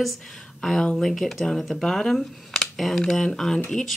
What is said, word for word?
I'll link it down at the bottom, and then on each